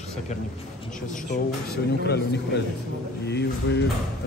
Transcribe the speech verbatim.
соперников. Сейчас что сегодня украли у них праздник. И вы